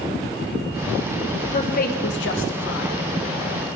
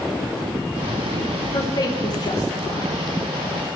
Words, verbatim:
The fate was justified.